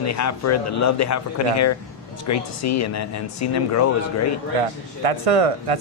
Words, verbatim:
they have for it, the love they have for cutting yeah. hair. It's great to see, and and seeing them grow is great. Yeah, that's a that's.